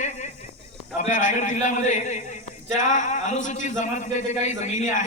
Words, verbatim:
आपल्या रायगड जिल्ह्यामध्ये ज्या अनुसूचित जमातीच्या जे काही जमिनी आहेत